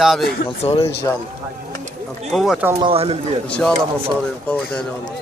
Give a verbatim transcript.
حبيبي. منصورين ان شاء الله. قوة الله واهل البيت ان شاء الله. منصورين قوة اهل والله.